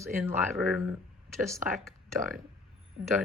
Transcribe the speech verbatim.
in Lightroom, just like don't, don't